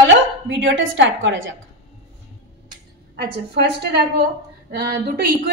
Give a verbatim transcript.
চলো ভিডিওটা স্টার্ট করা যাক। আচ্ছা, ফার্স্টে দেখো দুটো ইকুয়েশন